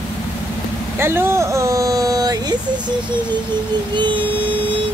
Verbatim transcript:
Kalau uh,